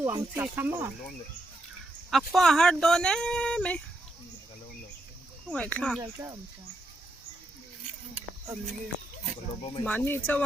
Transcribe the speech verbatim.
Ang mo. Ako hard doon eh. May. Wait lang. Mani,